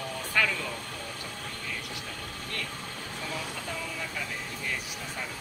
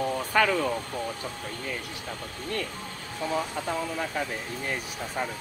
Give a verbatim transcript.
猿をこうちょっとイメージした時に、その頭の中でイメージした猿っ